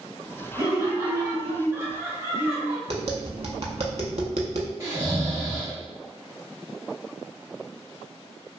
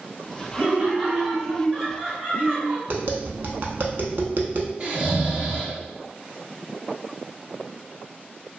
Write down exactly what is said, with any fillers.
(no speech)